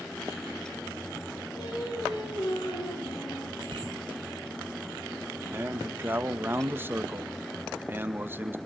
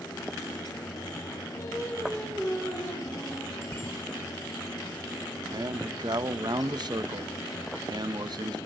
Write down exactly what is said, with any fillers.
And he traveled round the circle. And was his